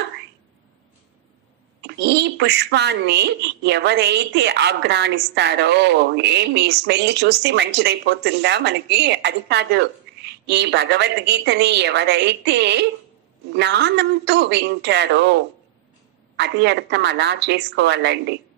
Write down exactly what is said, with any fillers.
ఈ పుష్పాన్ని ఎవరైతే ఆఘ్రాణిస్తారో, ఏమి స్మెల్ చూస్తే మంచిదైపోతుందా మనకి? అది కాదు. ఈ భగవద్గీతని ఎవరైతే జ్ఞానంతో వింటారో, అది అర్థం అలా చేసుకోవాలండి.